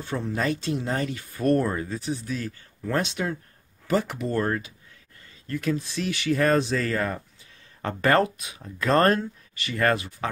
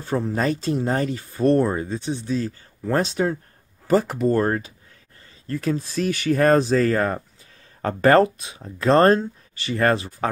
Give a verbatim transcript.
from nineteen ninety-four. This is the Western buckboard. You can see she has a uh, a belt, a gun. She has a